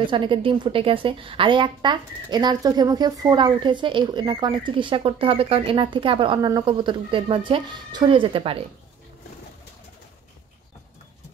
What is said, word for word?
অনেকের ডিম ফুটে গেছে, আর একটা এনার চোখে মুখে ফোড়া উঠেছে, এই এনাকে অনেক চিকিৎসা করতে হবে, কারণ এনার থেকে আবার অন্যান্য কবুতরদের মাঝে ছড়িয়ে যেতে পারে।